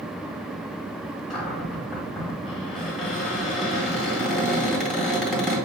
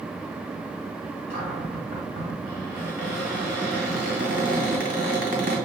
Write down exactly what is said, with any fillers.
(no speech)